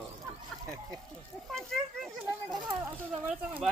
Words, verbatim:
पंचवीस किलोमीटर असं जवळचं